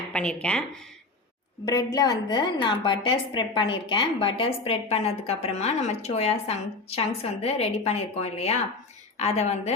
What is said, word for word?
Add பண்ணியிருக்கேன். ப்ரெட்டில் வந்து நான் பட்டர் ஸ்ப்ரெட் பண்ணியிருக்கேன். பட்டர் ஸ்ப்ரெட் பண்ணதுக்கப்புறமா நம்ம சோயா சங் சங்க்ஸ் வந்து ரெடி பண்ணியிருக்கோம் இல்லையா, அதை வந்து